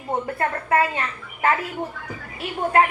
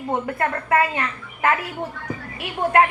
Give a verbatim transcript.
Ibu bisa bertanya, tadi ibu ibu tadi